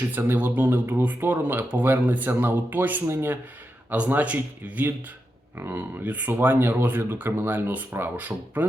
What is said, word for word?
не в одну, не в другу сторону, а повернеться на уточнення, а значить від відсування розгляду кримінальної справи, щоб